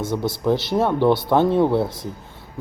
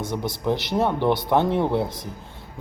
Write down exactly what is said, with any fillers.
забезпечення до останньої версії.